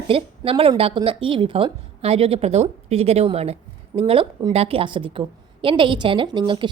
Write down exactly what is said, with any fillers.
നമ്മൾ ഉണ്ടാക്കുന്ന ഈ വിഭവം ആരോഗ്യപ്രദവും രുചികരവുമാണ്. നിങ്ങളും ഉണ്ടാക്കി ആസ്വദിക്കൂ. എൻ്റെ ഈ ചാനൽ നിങ്ങൾക്ക്